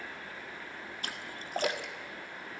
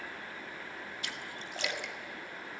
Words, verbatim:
(no speech)